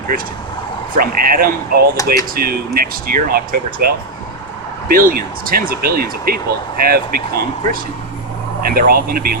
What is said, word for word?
Christian. From Adam all the way to next year, October twelfth, billions, tens of billions of people have become Christian. And they're all going to be on